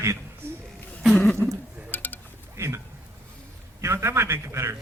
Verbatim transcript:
Hey, hey, you know what? That might make it better.